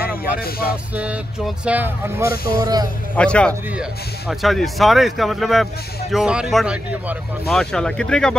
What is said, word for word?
हमारे पास चौंसा अनवर्ट और अच्छा है। अच्छा जी, सारे इसका मतलब है जो हमारे पास। माशाल्लाह, कितने का